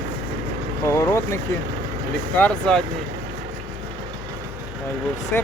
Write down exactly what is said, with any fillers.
поворотники, ліхтар задній. Якби все